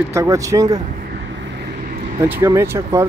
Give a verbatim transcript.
Taguatinga, antigamente a quadra